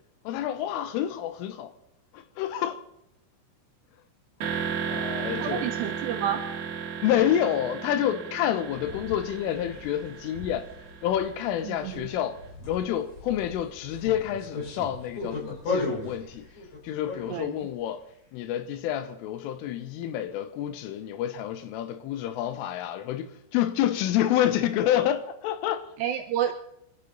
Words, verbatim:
哦，他说哇，很好，很好。他问你成绩了吗？没有，他就看了我的工作经验，他就觉得很惊艳，然后一看一下学校，然后就后面就直接开始上那个叫什么技术问题，就是比如说问我你的 D C F， 比如说对于医美的估值，你会采用什么样的估值方法呀？然后就就就直接问这个。哎，我